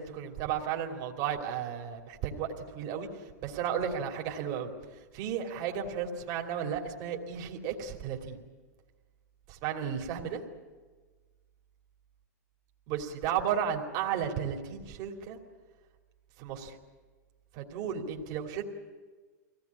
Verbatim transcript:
تكوني متابعه فعلا الموضوع يبقى محتاج وقت طويل قوي. بس انا اقول لك على حاجه حلوه قوي، في حاجه مش عارف تسمع عنها ولا لا، اسمها اي جي اكس ثلاثين. تسمع عن السهم ده؟ بص ده عباره عن اعلى ثلاثين شركه في مصر، فدول انت لو شركه